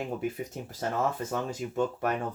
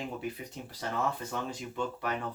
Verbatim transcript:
will be fifteen percent off as long as you book by November.